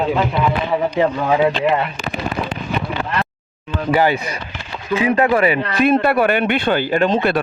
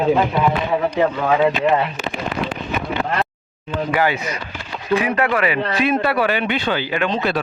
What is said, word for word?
guys চিন্তা করেন চিন্তা করেন বিষয় এটা মুখে